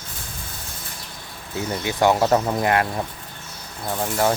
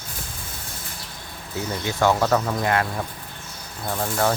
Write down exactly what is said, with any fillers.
ตีหนึ่งตีสองก็ต้องทำงานครับมันเรา